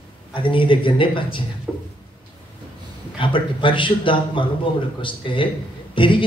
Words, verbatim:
అది నీ దగ్గరనే పనిచేయాలి. కాబట్టి పరిశుద్ధాత్మ అనుభవంలోకి వస్తే తిరిగి